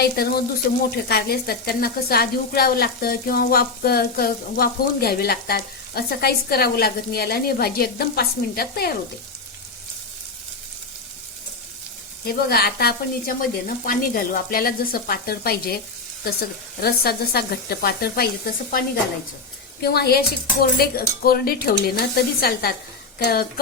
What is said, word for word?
तर मग दुसरे मोठे कारले असतात त्यांना कसं आधी उकळावं लागतं किंवा वाफ वाफवून घ्यावे लागतात. असं काहीच करावं लागत नाही याला आणि भाजी एकदम पाच मिनिटात तयार होते. हे बघा आता आपण याच्यामध्ये ना पाणी घालू. आपल्याला जसं पातळ पाहिजे तसं, रस्सा जसा घट्ट पातळ पाहिजे तसं पाणी घालायचं. किंवा हे असे कोरडे कोरडे ठेवले ना तरी चालतात.